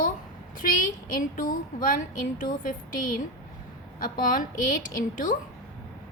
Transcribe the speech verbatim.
three into one into fifteen upon eight into